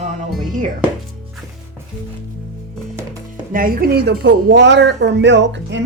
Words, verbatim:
on over here. Now you can either put water or milk in